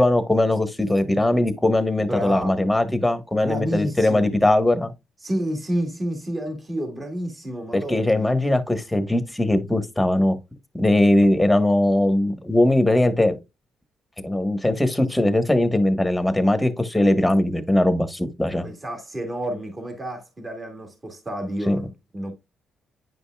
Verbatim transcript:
come hanno costruito le piramidi, come hanno inventato la Bravo, matematica, come hanno inventato il teorema di bravissimo. Pitagora. Sì, sì, sì, sì, anch'io, bravissimo, Perché, cioè, Madonna. immagina questi egizi che pur stavano, ne- erano uomini praticamente eh, non- senza istruzione, senza niente, inventare la matematica e costruire le piramidi, per me è una roba assurda, cioè. Quei sassi enormi, come caspita li hanno spostati, io Sì. non, non-